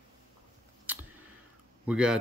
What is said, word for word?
We got